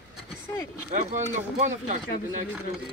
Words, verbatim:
ساري.